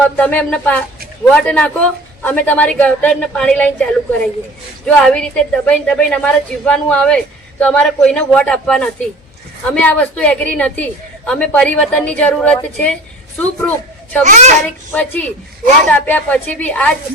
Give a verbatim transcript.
તમે એમને વોટ નાખો, અમે તમારી ગટરને પાણી લાઈન ચાલુ કરાવીએ. જો આવી રીતે દબાઈને દબાઈને અમારે જીવવાનું આવે તો અમારે કોઈને વોટ આપવા નથી. અમે આ વસ્તુ એગ્રી નથી. અમે પરિવર્તનની જરૂરત છે. શું પ્રૂફ? છવ્વીસ તારીખ પછી વોટ આપ્યા પછી બી આજ